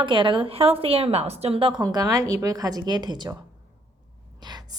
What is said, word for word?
get a healthier mouth, 좀 더 건강한 입을 가지게 되죠.